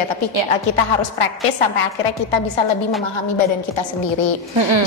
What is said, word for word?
tapi ya. kita harus praktis sampai akhirnya kita bisa lebih memahami badan kita sendiri. Mm-hmm.